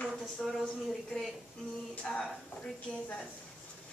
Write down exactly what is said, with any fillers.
tesoros ni, ni uh, riquezas.